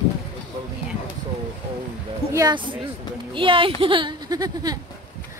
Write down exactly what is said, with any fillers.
Yeah. So old. Uh, yeah. Yeah.